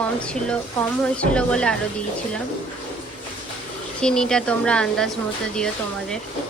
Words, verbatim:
কম ছিল, কম হয়েছিল বলে আরও দিয়েছিলাম। চিনিটা তোমরা আন্দাজ মতো দিও তোমাদের।